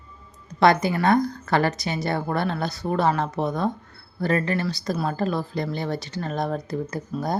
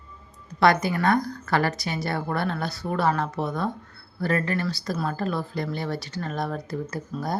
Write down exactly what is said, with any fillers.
பார்த்திங்கன்னா colour change ஆக கூட நல்லா சூடானால் போதும். ஒரு ரெண்டு நிமிஷத்துக்கு மட்டும் லோ ஃப்ளேம்லேயே வச்சுட்டு நல்லா வறுத்து விட்டுக்குங்க.